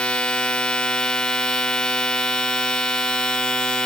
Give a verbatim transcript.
(no speech)